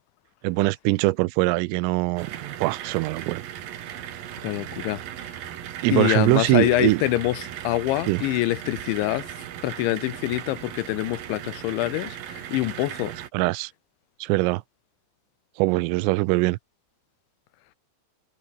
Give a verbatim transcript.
Le pones pinchos por fuera y que no. Buah, es una locura. Qué locura. Y por Y ejemplo, además ahí, si. ahí y- tenemos agua sí, y electricidad prácticamente infinita porque tenemos placas solares y un pozo. ostras, es verdad. Jo, pues eso está súper bien.